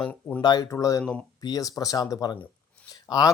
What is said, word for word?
ഉണ്ടായിട്ടുള്ളതെന്നും P S Prashant പറഞ്ഞു.